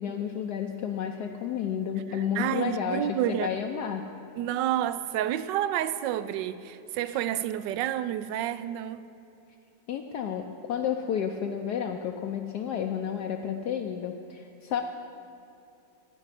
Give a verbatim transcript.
É um dos lugares que eu mais recomendo. É muito Ai, legal, acho que você jura? vai amar. Nossa, me fala mais sobre. Você foi assim no verão, no inverno? Então, quando eu fui, eu fui no verão, que eu cometi um erro, não era para ter ido. Só